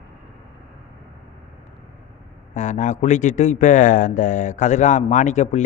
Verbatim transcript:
நான் குளிச்சுட்டு இப்போ அந்த கதிரா மாணிக்க பிள்ளை